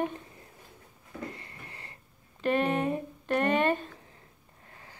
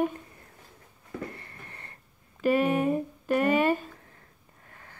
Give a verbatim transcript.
T T